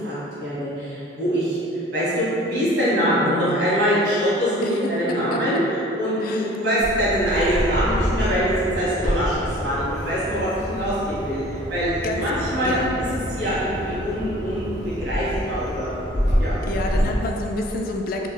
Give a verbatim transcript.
gehabt wäre, wo ich weißt du, wie ist dein Name? Noch einmal stotterst du nicht deinen Namen und du du weißt deinen eigenen Namen nicht mehr, weil das jetzt als Überraschungsfrage kommt. Weißt du, worauf ich hinausgehen will? Weil Das manchmal ja. ist es ja irgendwie un unbegreifbar oder ja. Ja, dann hat man so 'n bisschen so 'n Black